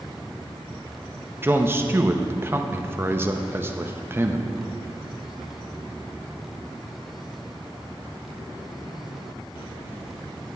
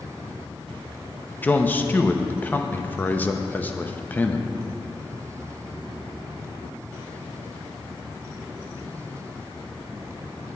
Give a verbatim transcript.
John Stewart accompanied Fraser as lieutenant.